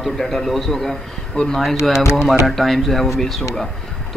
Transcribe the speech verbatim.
तो data loss होगा और ना ही जो है वो हमारा टाइम जो है वो वेस्ट होगा।